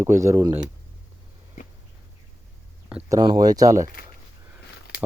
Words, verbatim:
કોઈ જરૂર નહીં, ત્રણ હોય ચાલે.